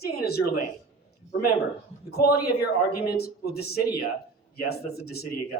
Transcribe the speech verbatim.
Dan is your lane. Remember, the quality of your argument will decidia, yes, that's a decidia guy.